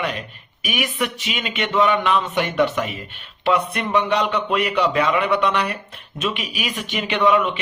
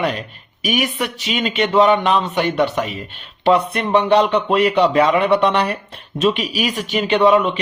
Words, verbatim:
इस चीन के द्वारा नाम सही दर्शाइए। पश्चिम बंगाल का कोई एक अभ्यारण्य बताना है जो कि इस चीन के द्वारा लोकेट